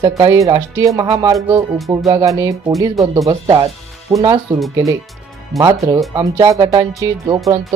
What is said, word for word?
सकाळी राष्ट्रीय महामार्ग उपविभागाने पोलीस बंदोबस्तात पुन्हा सुरू केले. मात्र आमच्या गटांची जोपर्यंत